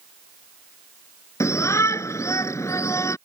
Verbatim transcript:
(no speech)